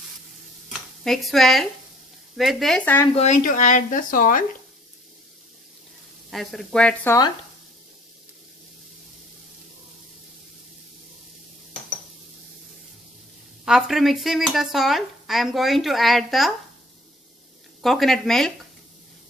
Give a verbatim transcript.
Mix well. With this I am going to add the salt as required salt. After mixing with the salt, I am going to add the coconut milk.